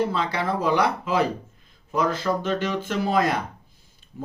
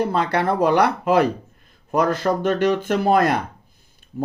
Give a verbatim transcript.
মাখানো বলা হয়। পরের শব্দটি হচ্ছে ময়া।